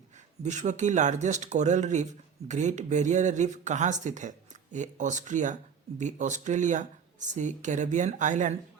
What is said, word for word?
विश्व की largest coral reef great barrier reef कहाँ स्थित है? ए ऑस्ट्रिया, बी ऑस्ट्रेलिया, सी कैरेबियन आइलैंड,